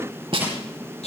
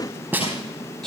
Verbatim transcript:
(no speech)